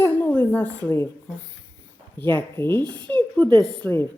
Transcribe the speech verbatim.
Тягнули на сливку. Який сік буде з сливки?